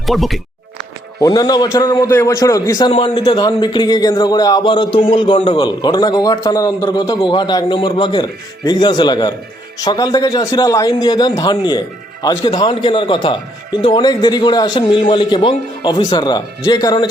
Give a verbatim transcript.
For booking. অন্যান্য বছরের মতো এবছরও কিষাণ মান্ডিতে ধান বিক্রিকে কেন্দ্র করে আবারও তুমুল গন্ডগোল। ঘটনা গোঘাট থানার অন্তর্গত গোঘাট এক নম্বর ব্লকের ভিগদাস এলাকার। সকাল থেকে চাষিরা লাইন দিয়ে দেন ধান নিয়ে। আজকে ধান কেনার কথা, কিন্তু অনেক দেরি করে আসেন মিল মালিক এবং অফিসাররা, যে কারণে